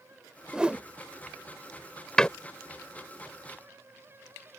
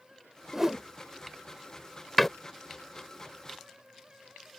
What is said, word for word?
(no speech)